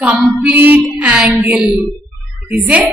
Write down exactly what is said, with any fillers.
complete angle. It is a